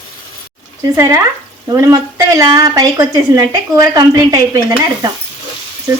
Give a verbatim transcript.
చూసారా, నూనె మొత్తం ఇలా పైకి వచ్చేసిందంటే కూర కంప్లీట్ అయిపోయిందని అర్థం.